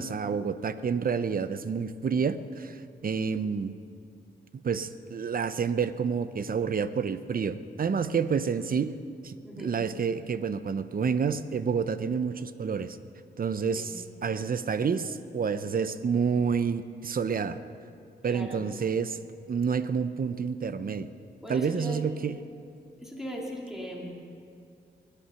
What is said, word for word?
a Bogotá, que en realidad es muy fría, em, pues la hacen ver como que es aburrida por el frío. Además que pues en sí, la vez que, que bueno, cuando tú vengas, eh, Bogotá tiene muchos colores. Entonces, a veces está gris o a veces es muy soleada. Pero Claro. entonces no hay como un punto intermedio. Bueno, Tal eso vez te iba eso a, es lo que... eso te iba a decir que